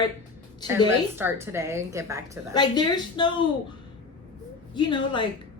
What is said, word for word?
today. And let's start today and get back to that. Like, there's no, you know, like,